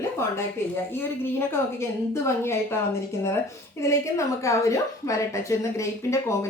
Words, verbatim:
Contact ചെയ്യുക. ഈ ഒരു ഗ്രീനൊക്കെ നോക്കിയാൽ എന്ത് ഭംഗിയായിട്ടാണ് വന്നിരിക്കുന്നത്. ഇതിലേക്ക് നമുക്ക് ആ ഒരു വരട്ട ചുവന്ന ഗ്രേപ്പിൻ്റെ കോമ്പിനേഷൻ